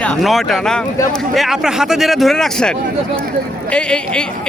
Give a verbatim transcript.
নয়টা না, আপনার হাতে যেটা ধরে রাখছেন এই